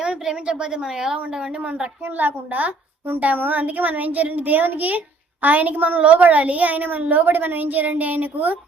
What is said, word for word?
దేవుని ప్రేమించకపోతే మనం ఎలా ఉంటామంటే మనం రక్షణ లేకుండా ఉంటాము. అందుకే మనం ఏం చేయాలంటే దేవునికి ఆయనకి మనం లోబడాలి. ఆయన మనం లోబడి మనం ఏం చేయాలండి ఆయనకు